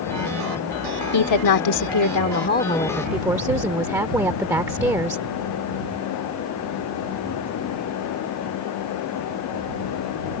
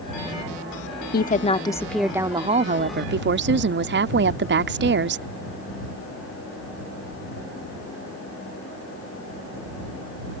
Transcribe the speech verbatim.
Eve had not disappeared down the hall, however, before Susan was halfway up the back stairs.